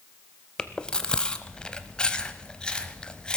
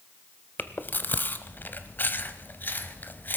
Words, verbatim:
(no speech)